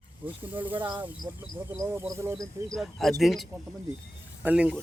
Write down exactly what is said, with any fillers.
కోసుకున్న వాళ్ళు కూడా బుడతలో బుడతలో దించి కొంతమంది మళ్ళీ ఇంకో